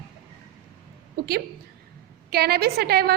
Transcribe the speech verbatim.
Okay. Cannabis sativa